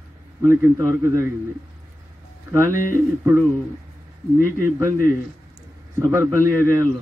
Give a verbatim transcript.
మనకి ఇంతవరకు జరిగింది. కానీ ఇప్పుడు నీటి ఇబ్బంది సబర్బన్ ఏరియాల్లో